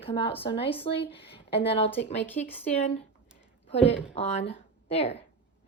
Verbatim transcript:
come out so nicely. And then I'll take my kickstand, put it on there.